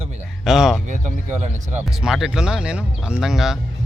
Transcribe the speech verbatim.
smart ఎట్లున్నా నేను అందంగా